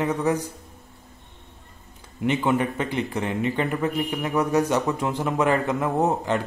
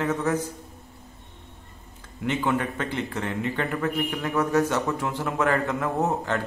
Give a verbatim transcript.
तो guys new contact पे click करें। न्यू कॉन्टैक्ट पे क्लिक करने के बाद गाइस आपको कौन सा नंबर ऐड करना है वो ऐड